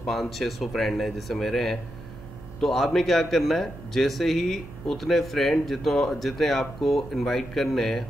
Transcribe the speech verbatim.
पाँच छः सौ फ्रेंड हैं जैसे मेरे हैं, तो आपने क्या करना है, जैसे ही उतने फ्रेंड जितना जितने आपको इनवाइट करने हैं